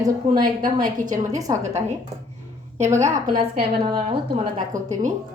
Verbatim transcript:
पुन्हा एकदा माय किचन मध्ये स्वागत आहे। हे बघा आपण आज काय बनवणार आहोत तुम्हाला दाखवते मी।